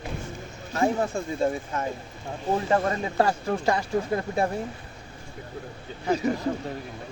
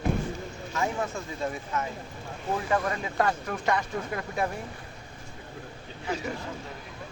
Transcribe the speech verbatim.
থাই massage দিতে হবে, থাই উল্টা করে টাস টুস টাস টুস করে পিটাবে।